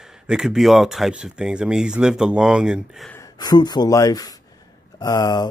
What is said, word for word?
There could be all types of things. I mean, he's lived a long and fruitful life. Uh,